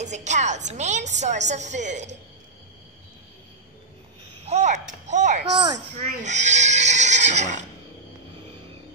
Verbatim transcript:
is a cow's main source of food? Horse. Horse. Horse.